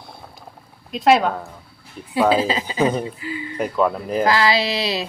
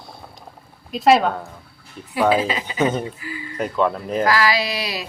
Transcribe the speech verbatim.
ปิดไฟบ่ปิดไฟใส่ก่อนน้ำเนื้อไฟ